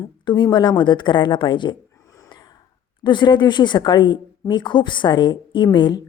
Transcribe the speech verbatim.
तुम्ही मला मदत करायला पाहिजे. दुसऱ्या दिवशी सकाळी मी खूप सारे ईमेल